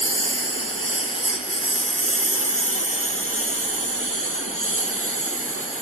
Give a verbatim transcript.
(no speech)